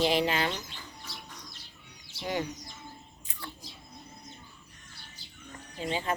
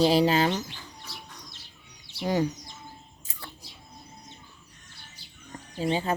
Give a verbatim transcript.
นี่ไอ้น้ำอืมเห็นไหมคะ